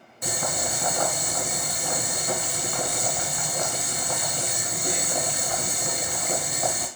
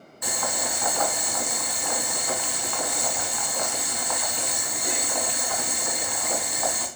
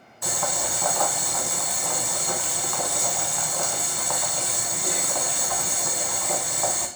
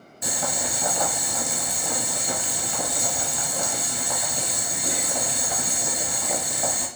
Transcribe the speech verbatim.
(no speech)